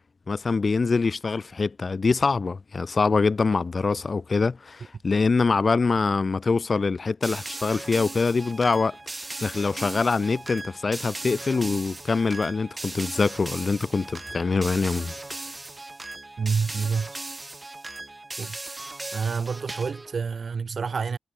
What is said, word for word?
مثلا بينزل يشتغل في حتة دي صعبة، يعني صعبة جدا مع الدراسة او كده، لان مع بال ما ما توصل للحتة اللي هتشتغل فيها وكده دي بتضيع وقت. لكن لو شغال على النت انت في ساعتها بتقفل وتكمل بقى اللي انت كنت بتذاكره او اللي انت كنت بتعمله يعني يوم. مم، بالظبط كده. انا برضو حاولت، آه، يعني بصراحة يعني